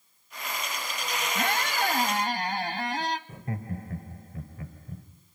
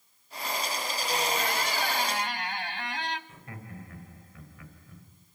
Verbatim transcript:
(no speech)